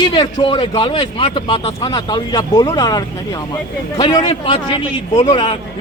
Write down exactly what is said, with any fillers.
Վերջորը գալու այս մարդը պատասխանատալու իր բոլոր արարքների համար։ Քրեորեն պատժելի իր բոլոր արարքների